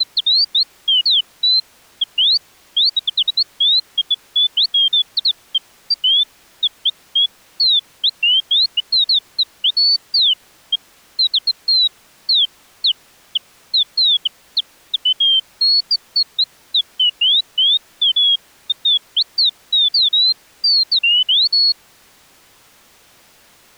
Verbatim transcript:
(no speech)